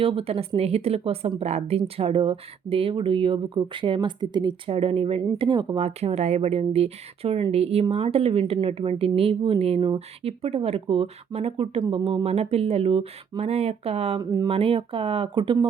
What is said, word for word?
యోబు తన స్నేహితుల కోసం ప్రార్థించాడో దేవుడు యోబుకు క్షేమస్థితినిచ్చాడు అని వెంటనే ఒక వాక్యం రాయబడి ఉంది. చూడండి, ఈ మాటలు వింటున్నటువంటి నీవు నేను ఇప్పటి వరకు మన కుటుంబము, మన పిల్లలు, మన యొక్క మన యొక్క కుటుంబం